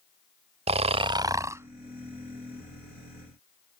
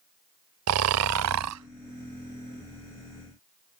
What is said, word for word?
(no speech)